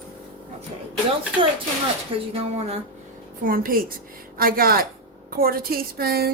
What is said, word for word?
Okay, don't stir it too much because you don't want to form peaks. I got quarter teaspoon